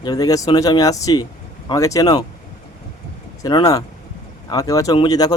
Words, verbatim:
যাবে দেখে শুনেছো আমি আসছি, আমাকে চেনো চেনো না? আমাকে এবার চোখ মুছে দেখো।